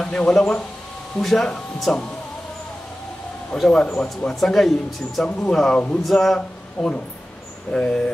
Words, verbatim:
ne wala wa uja mtsambu waja wa wa tsanga yi mtsambu ha hudza ono eh